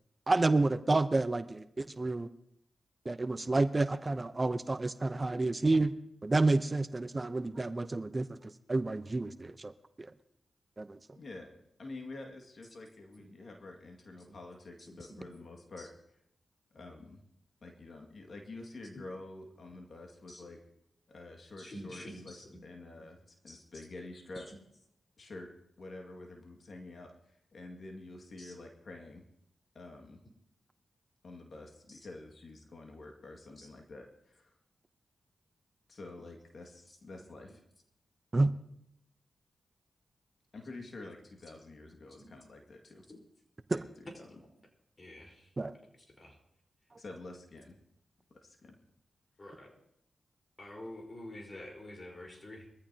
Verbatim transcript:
I never would have thought that like it's real, that it was like that. I kind of always thought it's kind of how it is here, but that makes sense that it's not really that much of a difference because everybody's Jewish there. So yeah, that makes sense. Yeah, I mean, we have, it's just like we have our internal politics for the most part. Um, like you don't, you, like you'll see a girl on the bus with like uh, short shorts, like and a, and a spaghetti strap shirt, whatever, with her boobs hanging out, and then you'll see her like praying. Um, on the bus because she's going to work or something like that. So like that's that's life. Huh? I'm pretty sure like two thousand years ago it was kind of like that too. three thousand. Yeah. Right. Except less skin. Less skin. Right. All right. Who, who is that? Who is that? Verse three.